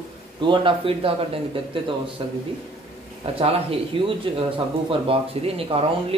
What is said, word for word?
Two and half feet దాకా దీనికి ఎత్తైతే వస్తుంది. ఇది చాలా హ్యూజ్ సబ్ ఊఫర్ బాక్స్. ఇది నీకు అరౌండ్లీ